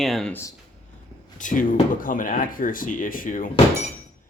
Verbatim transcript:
hands to become an accuracy issue